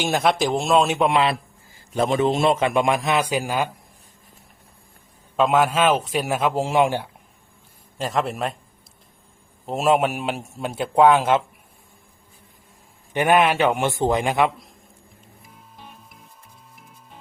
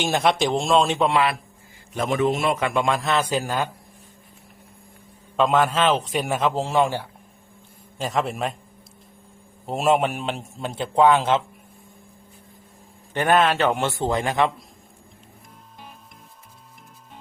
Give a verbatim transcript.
นะครับแต่วงนอกนี่ประมาณเรามาดูวงนอกกันประมาณห้าเซนนะประมาณห้าหกเซนนะครับวงนอกเนี่ยเนี่ยครับเห็นไหมวงนอกมันมันมันจะกว้างครับแต่หน้าจะออกมาสวยนะครับ